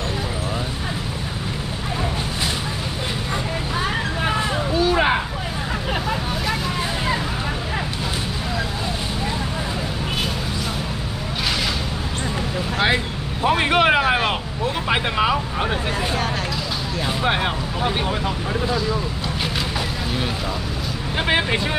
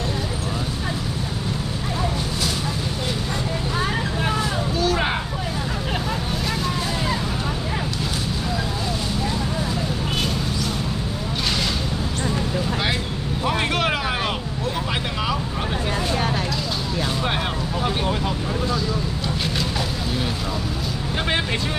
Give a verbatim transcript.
Tauran. Ura.哎，黄米哥来来不？我个白等熬，熬的谢谢。对呀，我会掏，我会掏，因为啥？要不然北京。